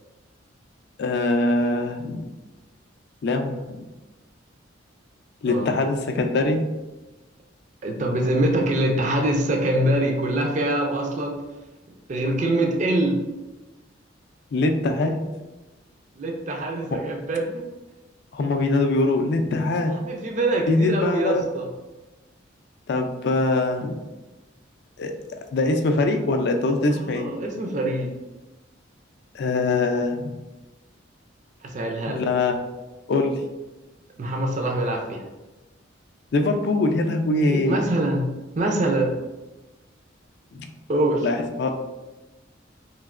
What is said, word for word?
آه لا. الاتحاد السكندري. انت بذمتك الاتحاد السكندري كلها فيها لام اصلا؟ غير كلمة ال. الاتحاد. الاتحاد السكندري. هما بينادوا بيقولوا الاتحاد. في فرق كتير قوي يا اسطى. طب آه، ده اسم فريق ولا انت قلت اسم ايه؟ اسم فريق. آه هسهلها لك. لا، قول لي. محمد صلاح بيلعب فيها. ليفربول يا لهوي. مثلا مثلا. قول. لا اسمها.